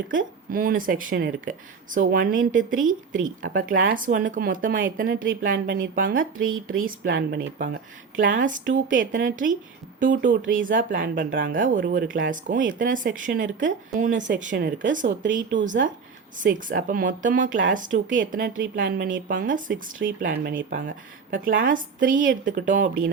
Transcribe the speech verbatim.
மூணு செக்ஷன் இருக்குது. So one into three three. அப்போ கிளாஸ் ஒன்னுக்கு மொத்தமாக எத்தனை ட்ரீ பிளான் பண்ணியிருப்பாங்க? த்ரீ ட்ரீஸ் பிளான் பண்ணியிருப்பாங்க. கிளாஸ் டூக்கு எத்தனை ட்ரீ? டூ டூ ட்ரீஸாக பிளான் பண்ணுறாங்க. ஒரு ஒரு கிளாஸ்க்கும் எத்தனை செக்ஷன் இருக்குது? மூணு செக்ஷன் இருக்குது. So three twos are six. அப்போ மொத்தமாக கிளாஸ் டூக்கு எத்தனை ட்ரீ பிளான் பண்ணியிருப்பாங்க? சிக்ஸ் ட்ரீ பிளான் பண்ணியிருப்பாங்க. இப்போ கிளாஸ் த்ரீ எடுத்துக்கிட்டோம் அப்படின்னா